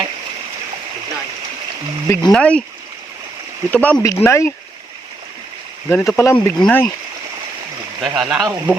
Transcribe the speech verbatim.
Bignay. Bignay? Ito ba ang bignay? Ganito pala ang bignay. Bignay halaw.